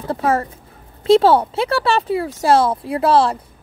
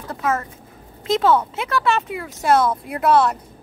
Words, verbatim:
the park. People, pick up after yourself, your dog.